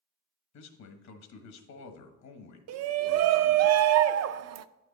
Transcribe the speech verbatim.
His claim comes to his father only.